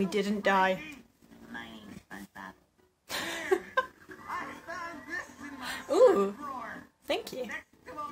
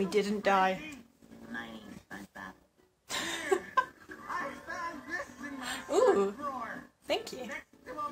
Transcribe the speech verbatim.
He didn't die. Ooh, thank you.